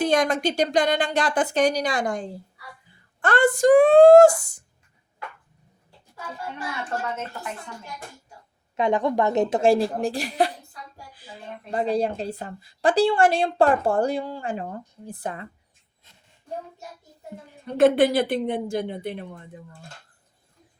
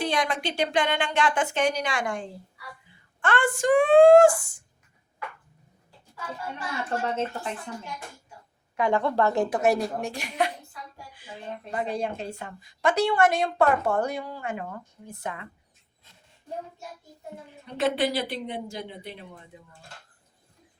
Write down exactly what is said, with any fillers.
Tiyan, magtitimpla na ng gatas kayo ni nanay. Asus! Ano nga, bagay to kay Sam. Kala ko bagay to kay Niknik. Bagay yan kay Sam. Pati yung ano, yung purple, yung ano, yung isa. Yung platito naman. Ang ganda niya tingnan dyan, no? Tingnan mo, tingnan mo.